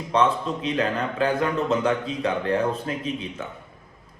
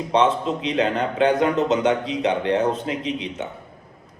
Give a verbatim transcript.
Past ਤੋਂ ਕੀ ਲੈਣਾ, present ਉਹ ਬੰਦਾ ਕੀ ਕਰ ਰਿਹਾ ਹੈ, ਉਸਨੇ ਕੀ ਕੀਤਾ।